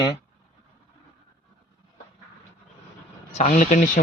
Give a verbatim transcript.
चांगलं कंडिशन